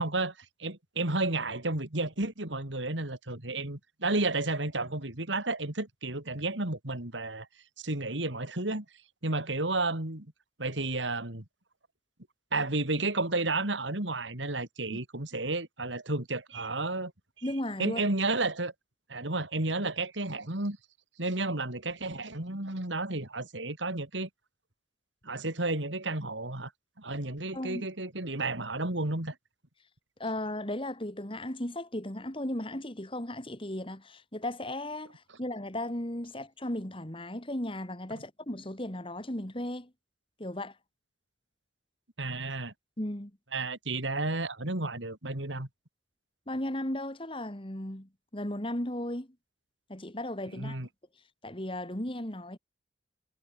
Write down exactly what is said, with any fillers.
không có, em em hơi ngại trong việc giao tiếp với mọi người ấy, nên là thường thì em, đó lý do tại sao em chọn công việc viết lách á. Em thích kiểu cảm giác nó một mình và suy nghĩ về mọi thứ á. Nhưng mà kiểu um, vậy thì um, à vì vì cái công ty đó nó ở nước ngoài nên là chị cũng sẽ gọi là thường trực ở, nước ngoài em luôn. em nhớ là th- à đúng rồi, em nhớ là các cái hãng, nếu em nhớ không lầm thì các cái hãng đó thì họ sẽ có những cái, họ sẽ thuê những cái căn hộ hả, ở những cái cái Không, cái cái, cái địa bàn mà họ đóng quân đúng không ta? ờ, đấy là tùy từng hãng, chính sách tùy từng hãng thôi, nhưng mà hãng chị thì không, hãng chị thì là người ta sẽ như là người ta sẽ cho mình thoải mái thuê nhà và người ta sẽ cấp một số tiền nào đó cho mình thuê, kiểu vậy. À, Ừ. và chị đã ở nước ngoài được bao nhiêu năm? Bao nhiêu năm đâu, chắc là gần một năm thôi là chị bắt đầu về Việt Nam. Ừ. Tại vì ờ, đúng như em nói,